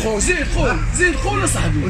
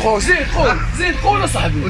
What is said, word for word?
زين تقول زين تقول صاحبي.